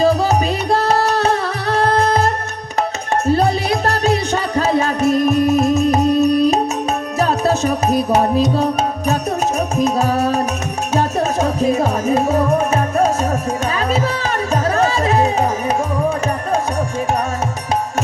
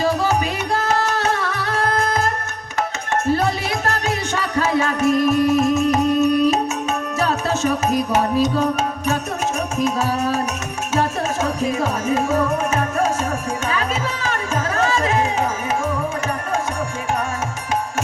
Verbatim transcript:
ললিতা বিশাখায়াদি যত সখী গণে গো যত সখী গান যত সখী গানে গো যত সখী গান